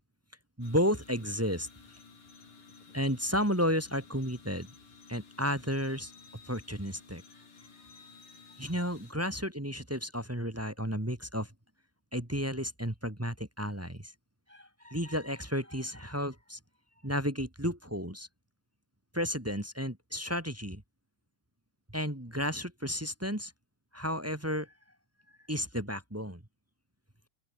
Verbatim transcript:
Both exist, and some lawyers are committed, and others opportunistic. You know, grassroots initiatives often rely on a mix of idealist and pragmatic allies. Legal expertise helps navigate loopholes, precedents, and strategy. And grassroots persistence, however, is the backbone.